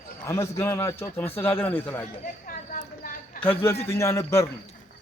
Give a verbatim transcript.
አመስግነናቸው ተመሰጋግነን የተለያየ ከዚህ በፊት እኛ ነበርን